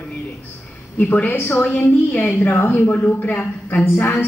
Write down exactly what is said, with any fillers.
Y por eso hoy en día el trabajo involucra cansancio,